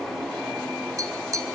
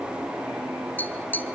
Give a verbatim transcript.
(no speech)